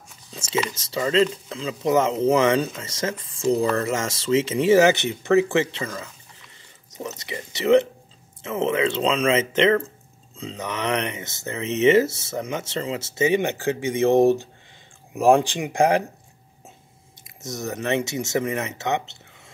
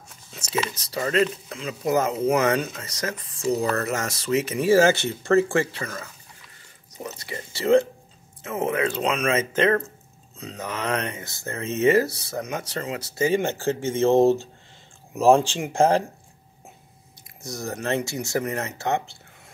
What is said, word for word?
Let's get it started. I'm going to pull out one. I sent four last week, and he had actually a pretty quick turnaround. So let's get to it. Oh, there's one right there. Nice. There he is. I'm not certain what stadium. That could be the old launching pad. This is a nineteen seventy-nine Topps.